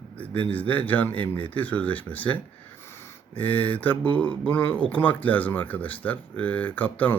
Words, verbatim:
denizde can emniyeti sözleşmesi. E, tabi bu, bunu okumak lazım arkadaşlar. E, kaptan